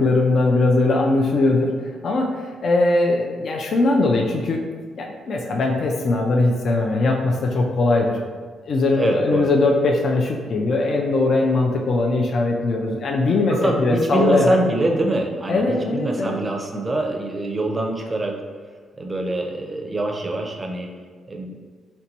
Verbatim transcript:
biraz öyle anlaşılıyordur ama, eee, ya, şundan dolayı çünkü ya, mesela ben test sınavları hiç sevmem. Yani yapması da çok kolaydır. Üzerine Evet, doğru. önümüze dört beş tane şık geliyor. En doğru, en mantıklı olanı işaretliyoruz. Yani bilmesek bile Hiç sallayarak. bilmesen bile, değil mi? Aynen, Evet, hiç evet, bilmesen evet. bile aslında, eee, yoldan çıkarak, eee, böyle, eee, yavaş yavaş, hani, eee